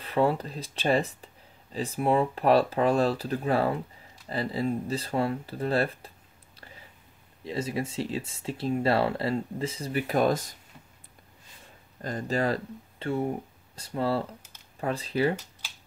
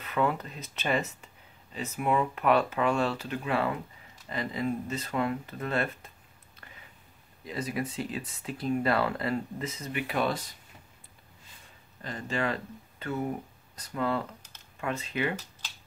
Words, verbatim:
front, his chest is more par parallel to the ground, and in this one to the left, as you can see, it's sticking down, and this is because uh, there are two small parts here